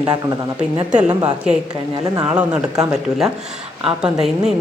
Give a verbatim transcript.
ഉണ്ടാക്കേണ്ടതാണ്. അപ്പോൾ ഇന്നത്തെ എല്ലാം ബാക്കിയായി കഴിഞ്ഞാൽ നാളെ ഒന്നും എടുക്കാൻ പറ്റില്ല. അപ്പോൾ എന്താ ഇന്ന്